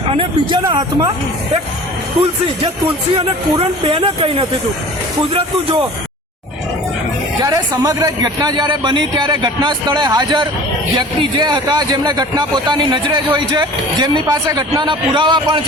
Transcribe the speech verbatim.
અને બીજાના હાથમાં એક તુલસી, જે તુલસી અને કુરણ બેને કંઈ નથી થયું. કુદરતનું જો જ્યારે સમગ્ર ઘટના જ્યારે બની ત્યારે ઘટના સ્થળે હાજર વ્યક્તિ જે હતા, જેમને ઘટના પોતાની નજરે જોઈ છે, જેમની પાસે ઘટનાના પુરાવા પણ